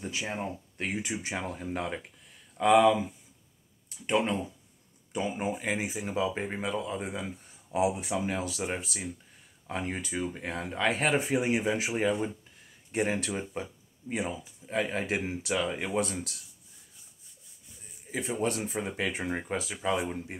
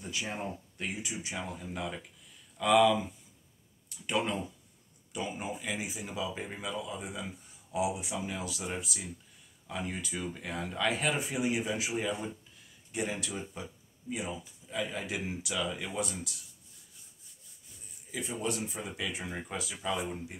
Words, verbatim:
the channel, the YouTube channel Hymnotic. Um, don't know, don't know anything about Baby Metal other than all the thumbnails that I've seen on YouTube, and I had a feeling eventually I would get into it, but you know, I, I didn't. Uh, it wasn't. If it wasn't for the patron request, it probably wouldn't be